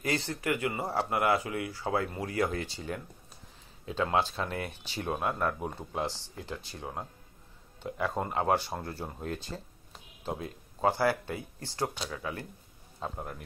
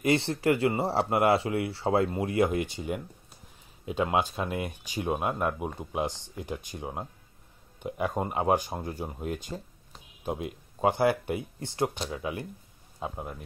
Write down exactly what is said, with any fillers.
এই সিটটার জন্য আপনারা আসলে সবাই মরিয়া হয়েছিলেন, এটা মাঝখানে ছিল না, নাট বল্টু প্লাস এটা ছিল না। তো এখন আবার সংযোজন হয়েছে, তবে কথা একটাই, স্টক থাকাকালীন আপনারা